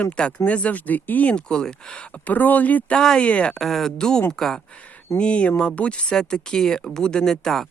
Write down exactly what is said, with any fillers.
так, не завжди, інколи пролітає думка, ні, мабуть, все-таки буде не так.